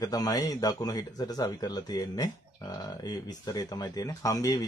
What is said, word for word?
තමයි දකුණු හිටසට සවි කරලා තියෙන්නේ. ඒ විස්තරය තමයි තියෙන්නේ. හම්බියේ